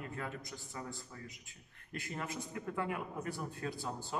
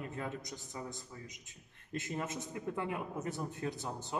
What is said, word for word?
wiary przez całe swoje życie. Jeśli na wszystkie pytania odpowiedzą twierdząco,